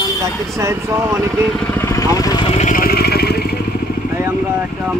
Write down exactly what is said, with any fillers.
জাকির সাহেব সহ অনেকে আমাদের সঙ্গে সহযোগিতা করেছে, তাই আমরা একটা